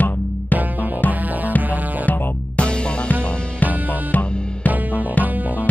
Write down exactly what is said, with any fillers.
bum bum bum bum bum bum bum bum bum bum bum bum bum bum bum.